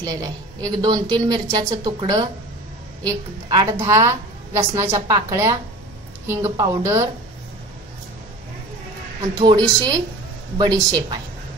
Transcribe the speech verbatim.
एक दोन तीन मिरच्याचं तुकडं, एक आठ दहा लसणाच्या पाकळ्या, हिंग पावडर आणि थोडीशी बडीशेप आहे.